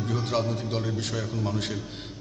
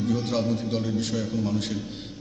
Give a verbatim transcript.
বৃহৎ রাজনৈতিক দলের বিষয়ে এখন মানুষের